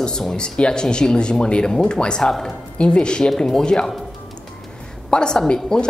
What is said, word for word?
seus sonhos e atingi-los de maneira muito mais rápida, investir é primordial. Para saber onde